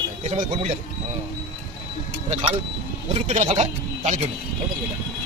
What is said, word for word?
এর মধ্যে গোলমরিচ আছে। এটা ঝাল অতিরিক্ত যারা ঝাল খায় তাদের জন্য।